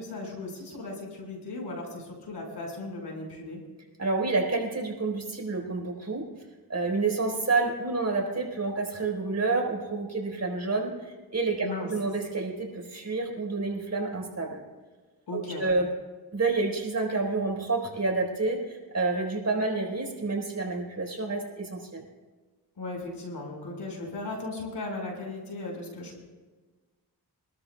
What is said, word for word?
Ça joue aussi sur la sécurité ou alors c'est surtout la façon de le manipuler? Alors oui, la qualité du combustible compte beaucoup. Euh, une essence sale ou non adaptée peut encastrer le brûleur ou provoquer des flammes jaunes, et les carburants de Mince. mauvaise qualité peuvent fuir ou donner une flamme instable. Donc, OK. euh, veille à utiliser un carburant propre et adapté, euh, réduit pas mal les risques, même si la manipulation reste essentielle. Ouais, effectivement. Donc OK, je vais faire attention quand même à la qualité, heu, de ce que je